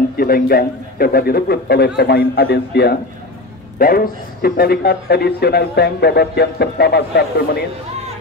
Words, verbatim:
Cilenggang coba direbut oleh pemain Adesia. Daus kita lihat additional time babak yang pertama satu menit.